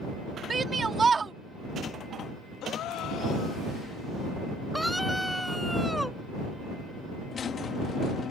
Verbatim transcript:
Leave me alone!